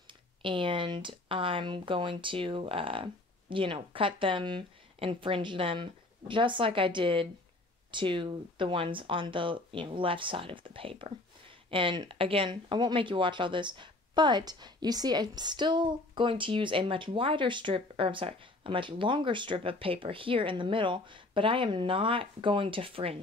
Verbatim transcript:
and I'm going to, uh, you know, cut them and fringe them just like I did to the ones on the, you know, left side of the paper. And again, I won't make you watch all this, but you see I'm still going to use a much wider strip, or I'm sorry, a much longer strip of paper here in the middle, but I am not going to fringe.